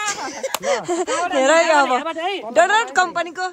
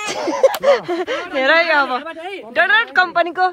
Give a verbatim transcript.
हेर अब डोनाल्ड कम्पनीको